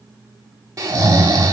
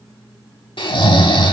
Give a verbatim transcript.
(no speech)